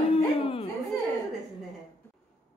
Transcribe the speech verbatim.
先生ですね。